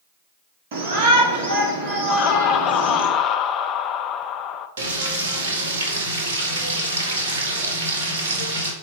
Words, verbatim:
(no speech)